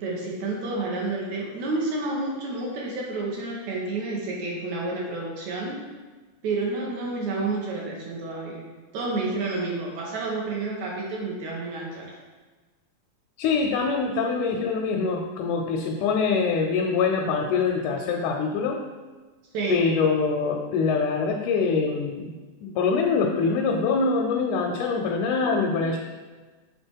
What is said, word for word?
Pero si están todos hablando del tema, no me llama mucho, me gusta que sea producción argentina y sé que es una buena producción, pero no, no me llamó mucho la atención todavía. Todos me dijeron lo mismo, pasar los dos primeros capítulos y te vas a enganchar. Sí, también, también me dijeron lo mismo, como que se pone bien buena a partir del tercer capítulo, sí. Pero la verdad es que por lo menos los primeros dos no, no me engancharon para nada, me pareció